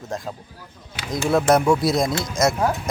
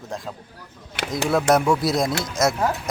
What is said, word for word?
দেখাবো। এইগুলো ব্যাম্বো বিরিয়ানি, এক